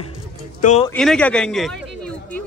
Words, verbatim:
तो इन्हें क्या कहेंगे?